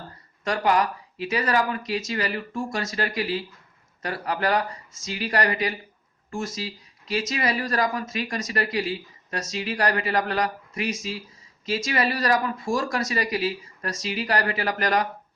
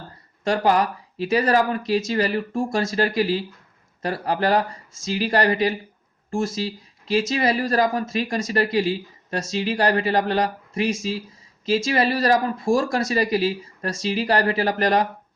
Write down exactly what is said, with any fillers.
तर पहा इथे जर आपण के ची व्हॅल्यू टू कन्सिडर केली तर आपल्याला सी डी काय भेटेल टू सी. के ची व्हॅल्यू जर आपण थ्री कन्सिडर केली तर सी डी काय भेटेल आपल्याला थ्री सी. के ची व्हॅल्यू जर आपण फोर कन्सिडर केली तर सी डी काय भेटेल आपल्याला